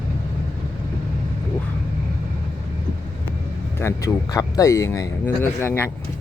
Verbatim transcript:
อาจารย์ชูขับได้ยังไงเงื้องัก